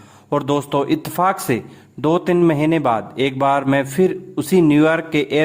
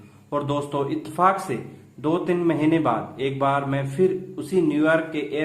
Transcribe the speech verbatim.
और दोस्तों इत्तेफाक से दो तीन महीने बाद एक बार मैं फिर उसी न्यूयॉर्क के